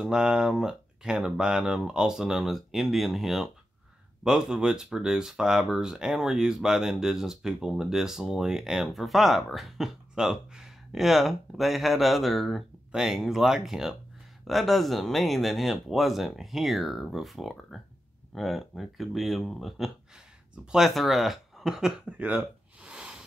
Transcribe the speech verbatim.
Syzygium cannabinum, also known as Indian hemp, both of which produce fibers and were used by the indigenous people medicinally and for fiber. So, yeah, they had other things like hemp. That doesn't mean that hemp wasn't here before, right? There could be a, a plethora, you know.